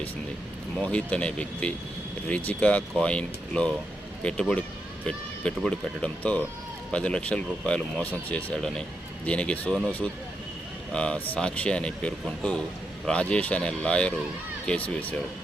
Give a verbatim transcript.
చేసింది. మోహిత్ అనే వ్యక్తి రిజికా కాయిన్లో పెట్టుబడి పెట్టుబడి పెట్టడంతో పది లక్షల రూపాయలు మోసం చేశాడని, దీనికి సోనూ సూద్ సాక్షి అని పేర్కొంటూ రాజేష్ అనే లాయరు కేసు వేశారు.